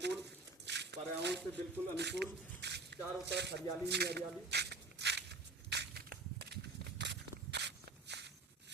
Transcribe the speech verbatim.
अनुकूल, पर्यावरण से बिल्कुल अनुकूल, चारों तरफ हरियाली ही हरियाली।